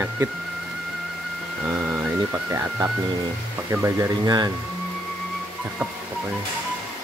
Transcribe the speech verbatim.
penyakit. Nah, ini pakai atap nih, pakai baja ringan, cakep pokoknya.